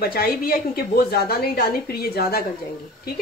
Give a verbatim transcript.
बचाई भी है क्योंकि बहुत ज्यादा नहीं डालनी, फिर ये ज्यादा कर जाएंगी। ठीक है।